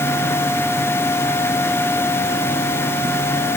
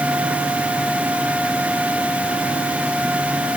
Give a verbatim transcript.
(no speech)